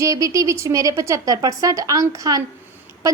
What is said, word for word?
J B T ਵਿੱਚ ਮੇਰੇ ਪਝੱਤਰ ਪਰਸੈਂਟ ਅੰਕ ਹਨ।